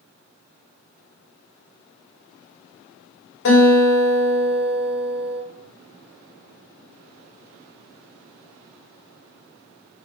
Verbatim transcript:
(no speech)